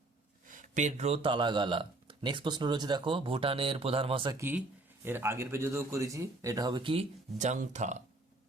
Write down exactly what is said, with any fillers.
Pedro তালাগালা। Next প্রশ্ন রয়েছে দেখো, ভুটানের প্রধান ভাষা কি? এর আগের পেজেও করেছি, এটা হবে কি? জাংথা।